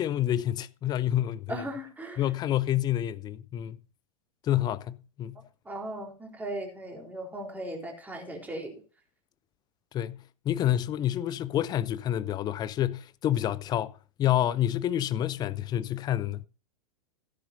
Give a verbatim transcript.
羡慕你的眼睛，我想拥有你的眼睛。没有看过黑镜的眼睛，嗯，真的很好看，嗯，哦，那可以可以，我有空可以再看一下这个。对，你可能是不你是不是国产剧看的比较多，还是都比较挑？要你是根据什么选电视剧看的呢？